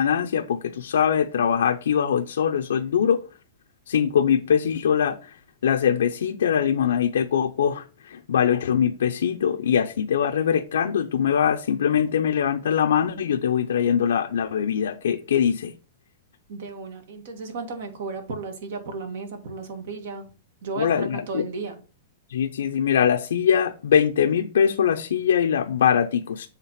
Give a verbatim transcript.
ganancia, porque tú sabes, trabajar aquí bajo el sol, eso es duro. Cinco mil pesitos la, la cervecita, la limonadita de coco vale ocho mil pesitos y así te vas refrescando y tú me vas, simplemente me levantas la mano y yo te voy trayendo la, la bebida. ¿Qué, qué dice? De una. Entonces, ¿cuánto me cobra por la silla, por la mesa, por la sombrilla? Yo voy a estar acá Hola, todo el día. sí, sí, sí, mira, la silla, veinte mil pesos la silla y la baraticos.